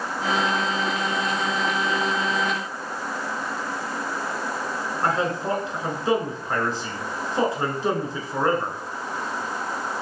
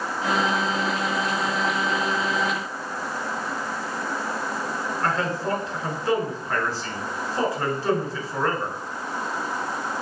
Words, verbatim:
I had thought to have done with piracy, thought to have done with it forever.